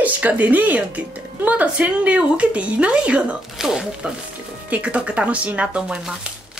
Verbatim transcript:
しか出ねえやんけみたいな、まだ洗礼を受けていないがなと思ったんですけど、 TikTok 楽しいなと思います。